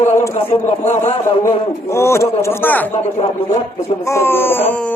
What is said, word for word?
Oh, Jota. Oh.